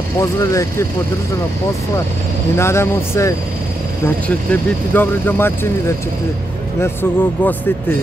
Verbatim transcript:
pozdravlja ekipu državnog posla i nadamo se da ćete biti dobri domaćini, da ćete nas ugostiti.